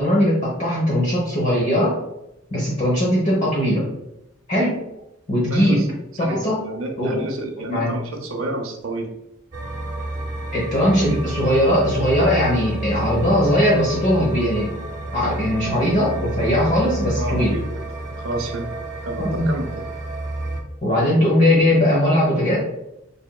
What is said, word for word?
البسطرمه دي بتقطعها ترانشات صغيره، بس الترانشات دي بتبقى طويله. حلو. طيب وتجيب بس ثانية، صلصه. يعني قول. بس يعني معاك. ترانشات صغيرة بس طويلة. الترانش الصغيره صغيره يعني عرضها صغير بس طولها كبير، يعني ع- يعني مش عريضه رفيعه خالص بس اه طويله. اوكي، خلاص فهمت. طب خلاص نكمل. وبعدين تقوم جاي جايب بقى مولع بوتاجاز،